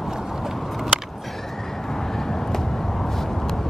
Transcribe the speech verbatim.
(no speech)